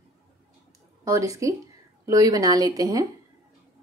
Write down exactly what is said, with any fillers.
और इसकी लोई बना लेते हैं।